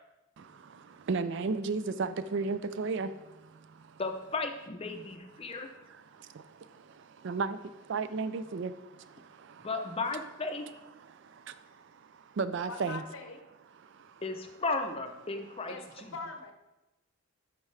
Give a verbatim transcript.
In the name of Jesus, I decree and declare. The fight may be fierce. The mighty fight may be fierce. But by faith. But by faith. Is firmer in Christ Jesus.